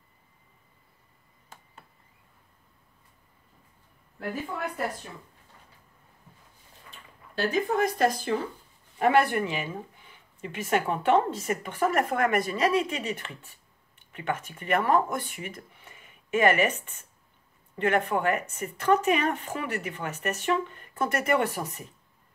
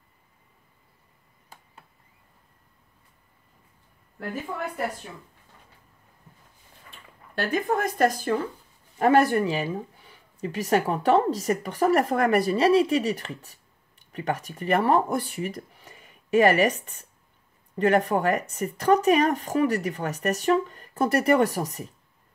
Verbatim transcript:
La déforestation. La déforestation amazonienne. Depuis cinquante ans, dix-sept pour cent de la forêt amazonienne a été détruite, plus particulièrement au sud et à l'est de la forêt. C'est trente et un fronts de déforestation qui ont été recensés.